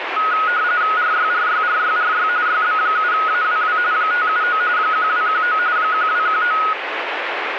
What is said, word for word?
(no speech)